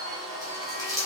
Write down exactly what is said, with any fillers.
(no speech)